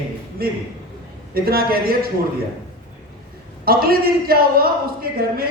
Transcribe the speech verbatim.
मे भी इतना कह दिया, छोड़ दिया। अगले दिन क्या हुआ, उसके घर में